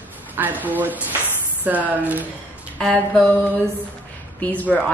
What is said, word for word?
I bought some Avos. These were on